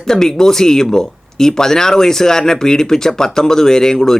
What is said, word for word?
big boss ചെയ്യുമ്പോൾ ഈ പതിനാറ് വയസ്സുകാരനെ പീഡിപ്പിച്ച പത്തൊമ്പത് പേരെയും കൂടി